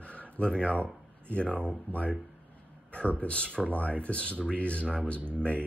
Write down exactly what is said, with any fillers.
living out, you know, my purpose for life. This is the reason I was made.